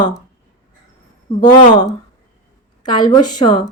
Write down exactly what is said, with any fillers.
ব তালবস্য